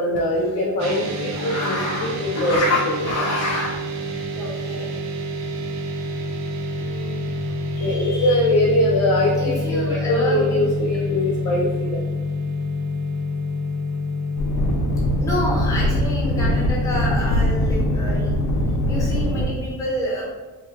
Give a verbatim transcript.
And uh, you can find it in it's a really uh, I T C people used to eat very spicy. No, actually in Karnataka, uh, like uh, you see many people. Uh,